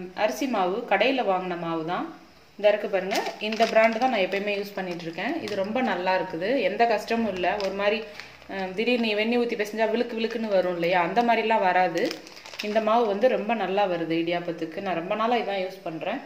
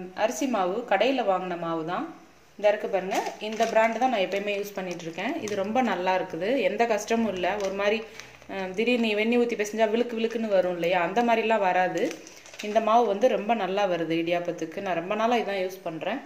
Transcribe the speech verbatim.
அரிசி மாவு கடையில் வாங்கின மாவு தான். இந்த இருக்கு பாருங்க, இந்த பிராண்டு தான் நான் எப்பயுமே யூஸ் பண்ணிட்டு இருக்கேன். இது ரொம்ப நல்லா இருக்குது, எந்த கஷ்டமும் இல்லை. ஒரு மாதிரி திடீர்னு வெண்ணி ஊற்றி பிசைஞ்சா விழுக்கு விழுக்குன்னு வரும் இல்லையா, அந்த மாதிரிலாம் வராது. இந்த மாவு வந்து ரொம்ப நல்லா வருது இடியாப்பத்துக்கு. நான் ரொம்ப நாளாக இதான் யூஸ் பண்ணுறேன்.